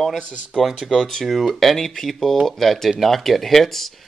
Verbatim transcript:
Bonus is going to go to any people that did not get hits.